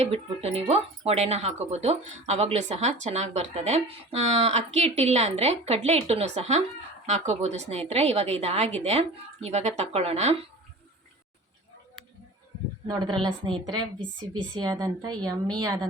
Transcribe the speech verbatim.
ಬಿಟ್ಬಿಟ್ಟು ನೀವು ವಡೆನ ಹಾಕೋಬೋದು, ಆವಾಗಲೂ ಸಹ ಚೆನ್ನಾಗಿ ಬರ್ತದೆ. ಅಕ್ಕಿ ಹಿಟ್ಟಿಲ್ಲ ಅಂದರೆ ಕಡಲೆ ಹಿಟ್ಟನ್ನು ಸಹ ಹಾಕೋಬೋದು ಸ್ನೇಹಿತರೆ. ಇವಾಗ ಇದಾಗಿದೆ, ಇವಾಗ ತಗೊಳ್ಳೋಣ. ನೋಡಿದ್ರಲ್ಲ ಸ್ನೇಹಿತರೆ, ಬಿಸಿ ಬಿಸಿಯಾದಂಥ ಯಮ್ಮಿ ಆದಂಥ